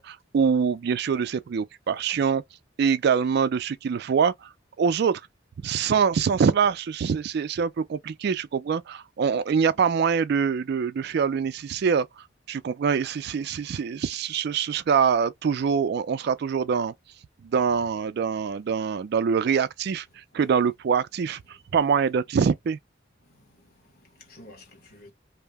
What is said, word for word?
ou bien sûr de ses préoccupations et également de ce qu'il voit aux autres. Sans, sans cela, c'est un peu compliqué, tu comprends? On, il n'y a pas moyen de, de, de faire le nécessaire, tu comprends? Et c'est, c'est, c'est, c'est, ce, ce sera toujours, on sera toujours dans, dans, dans, dans, dans le réactif que dans le proactif. Pas moyen d'anticiper. Je vois ce que tu veux